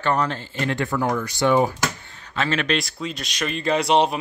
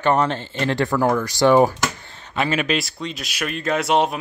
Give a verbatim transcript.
on in a different order. So I'm going to basically just show you guys all of them